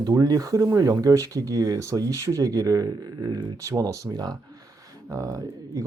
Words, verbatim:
논리 흐름을 연결시키기 위해서 이슈 제기를 집어넣습니다. 어, 이거